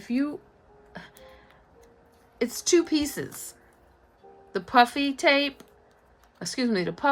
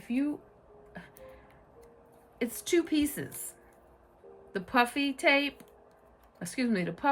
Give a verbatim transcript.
If you, it's two pieces. The puffy tape, excuse me, the puff